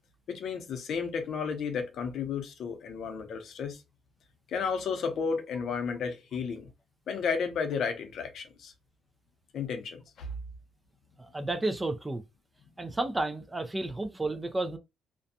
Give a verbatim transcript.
which means the same technology that contributes to environmental stress can also support environmental healing when guided by the right interactions intentions. Uh, that is so true. And sometimes I feel hopeful because